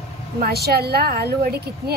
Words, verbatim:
माशाअल्लाह आलू वड़ी कितनी